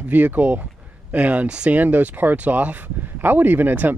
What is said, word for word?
vehicle and sand those parts off. I would even attempt